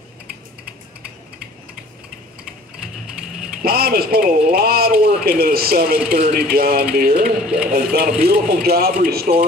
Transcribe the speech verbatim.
Tom has put a lot of work into the seven thirty John Deere, has done a beautiful job restoring